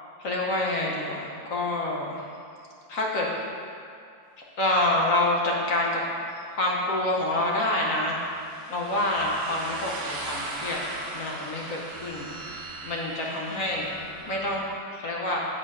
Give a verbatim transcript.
เขาเรียกว่ายังไงดีอะ ก็ ถ้าเกิด เอ่อ เราจัดการกับความกลัวของเราได้นะ เราว่าความวิตกหรือความเครียดมันอาจจะไม่เกิดขึ้น มันจะทำให้ไม่ต้อง เขาเรียกว่า